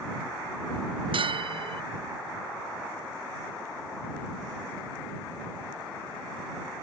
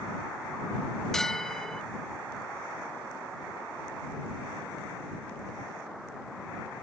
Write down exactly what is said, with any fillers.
(no speech)